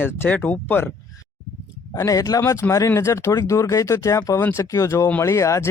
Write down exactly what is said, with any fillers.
ઠેઠ ઉપર અને એટલામાં જ મારી નજર થોડીક દૂર ગઈ તો ત્યાં પવનચક્કીઓ જોવા મળી. આ